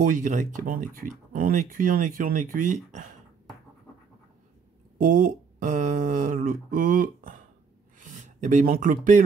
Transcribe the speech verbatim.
O Y. Bon, on est cuit. On est cuit, on est cuit, on est cuit. O, euh, le E. Et bien, il manque le P.